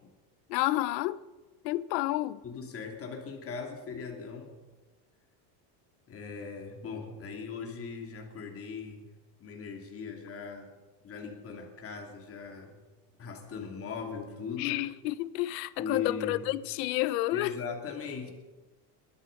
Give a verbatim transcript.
Aham, tempão. Tudo certo. Tava aqui em casa, feriadão. É, bom, daí hoje já acordei com uma energia, já, já limpando a casa, já arrastando o móvel, tudo. Acordou E produtivo. exatamente.